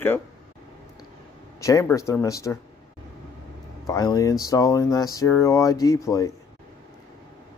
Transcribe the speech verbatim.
Go. Chamber thermistor. Finally installing that serial I D plate.